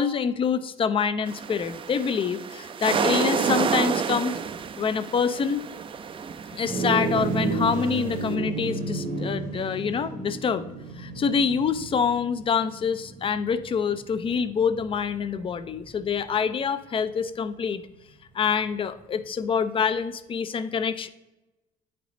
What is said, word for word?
also includes the mind and spirit. They believe that illness sometimes comes when a person is sad or when harmony in the community is dis- uh, d- uh, you know disturbed. So they use songs, dances, and rituals to heal both the mind and the body. So their idea of health is complete, and uh, it's about balance, peace, and connection.